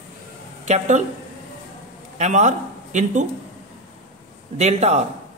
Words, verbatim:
capital M R into delta R.